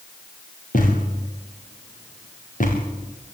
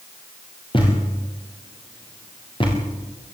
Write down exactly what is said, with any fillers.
(no speech)